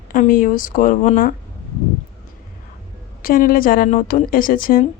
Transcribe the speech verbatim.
আমি ইউজ করব না। চ্যানেলে যারা নতুন এসেছেন